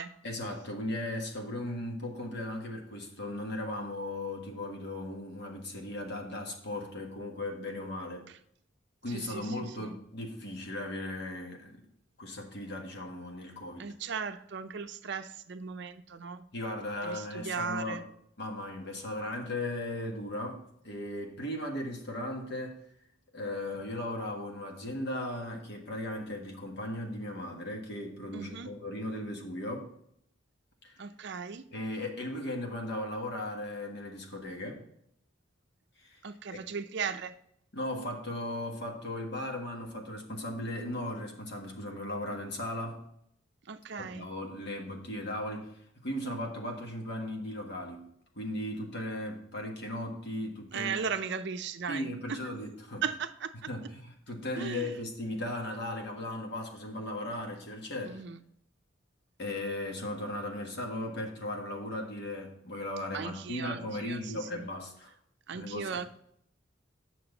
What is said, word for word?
Esatto, quindi è stato pure un po' complicato anche per questo, non eravamo tipo capito, una pizzeria da, da sport e comunque bene o male, quindi è Sì, sì, stato sì, sì. molto difficile avere questa attività diciamo nel Eh Covid. certo, anche lo stress del momento, Sì, no? Devi guarda, è studiare. stato, mamma mia, è stata veramente dura. E prima del ristorante, eh, io lavoravo in un'azienda che praticamente è del compagno di mia madre, che produce il Mhm. pomodorino del Vesuvio. Ok, E, e il weekend poi andavo a lavorare nelle discoteche. ok, E- facevi il P R. No, ho fatto, ho fatto il barman, ho fatto il responsabile, no, il responsabile, scusami, ho lavorato in sala, Ok, portavo le bottiglie, i tavoli, e quindi mi sono fatto quattro cinque anni di locali, quindi tutte le parecchie notti, tutte eh, allora le... mi capisci, Sì, dai. e perciò l'ho detto, tutte le festività, Natale, Capodanno, Pasqua, sempre a lavorare, eccetera, eccetera. Mhm. E sono tornato all'università proprio per trovare un lavoro a dire voglio lavorare Anch'io, mattina, anch'io, sì, pomeriggio e sì. basta. Non ne posso Anch'io più.